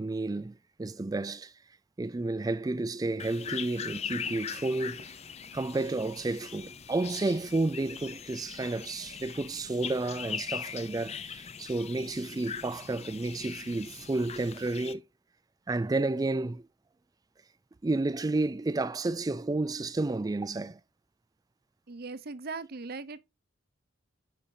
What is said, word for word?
meal is the best. It will help you to stay healthy. It will keep you full compared to outside food. Outside food, they put this kind of they put soda and stuff like that, so it makes you feel puffed up. It makes you feel full temporary, and then again, you literally it upsets your whole system on the inside. Yes, exactly. Like it